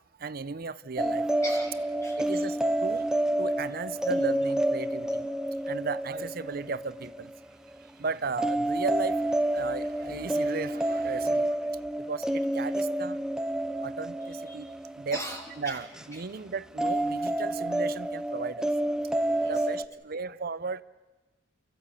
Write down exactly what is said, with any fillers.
an enemy of real life. It is a tool to enhance the learning, creativity, and the accessibility of the people. But uh, real life uh, is irreplaceable because it carries the authenticity, depth, the meaning that no digital simulation can provide us. The best way forward